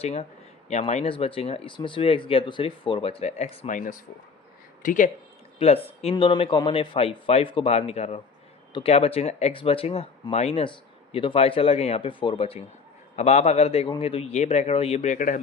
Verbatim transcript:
बचेगा या माइनस बचेगा, इसमें से भी एक्स गया तो सिर्फ फोर बच रहा है, एक्स माइनस फोर, ठीक है। प्लस इन दोनों में कॉमन है फाइव, फाइव को बाहर निकाल रहा हूँ तो क्या बचेगा, एक्स बचेगा माइनस ये तो फाइव चला गया, यहाँ पे फोर बचेगा। अब आप अगर देखोगे तो ये ब्रैकेट और ये ब्रैकेट